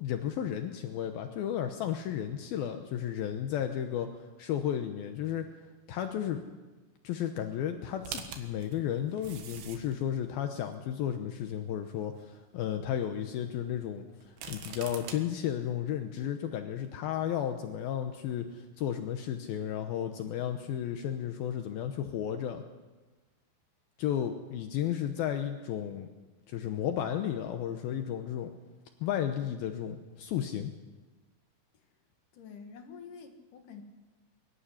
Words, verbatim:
也不是说人情味吧，就有点丧失人气了。就是人在这个社会里面，就是他就是就是感觉他自己每个人都已经不是说是他想去做什么事情，或者说呃他有一些就是那种比较真切的这种认知，就感觉是他要怎么样去做什么事情，然后怎么样去，甚至说是怎么样去活着，就已经是在一种就是模板里了，或者说一种这种外力的这种塑形。对，然后因为我感